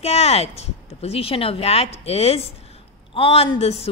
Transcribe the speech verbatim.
cat. The position of cat is on the sofa.